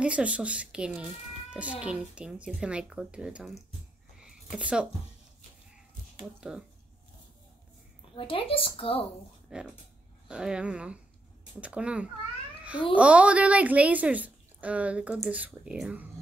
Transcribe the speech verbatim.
These are so skinny. The skinny yeah. things. You can like go through them. It's so. What the? Where did I just go? I don't, I don't know. What's going on? Mm. Oh, they're like lasers. Uh, they go this way. Yeah.